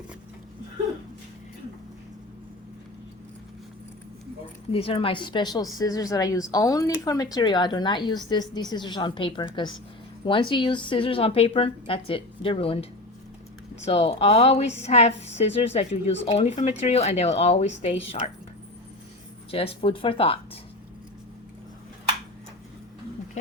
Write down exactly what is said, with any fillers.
These are my special scissors that I use only for material. I do not use this these scissors on paper, because once you use scissors on paper, that's it. They're ruined. So always have scissors that you use only for material, and they will always stay sharp. Just food for thought.